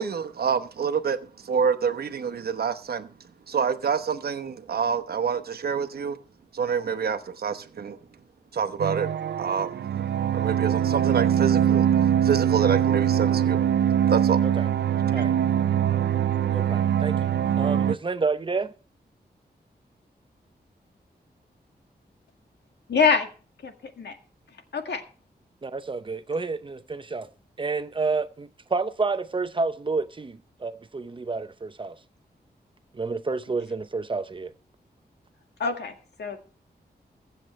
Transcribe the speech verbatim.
you um, a little bit for the reading we did last time. So I've got something uh, I wanted to share with you. I was wondering maybe after class we can talk about it, um, or maybe it's something like physical, physical that I can maybe send to you. That's all. Okay. All right. No problem. Thank you. Um, Miss Linda, are you there? Yeah, I kept hitting that. Okay. No, that's all good. Go ahead and finish off. And uh, qualify the first house Lord too uh, before you leave out of the first house. Remember, the first Lord is in the first house here. Okay, so